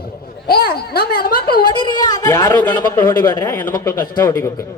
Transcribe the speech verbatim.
ಏ ನಮ್ಮ ಹೆಣ್ಮಕ್ಳು ಹೊಡಿರಿ. ಯಾರು ಗಂಡ ಮಕ್ಳು ಹೊಡಿಬೇಡ್ರಿ, ಹೆಣ್ಮಕ್ಳು ಕಷ್ಟ ಹೊಡಿಬೇಕು.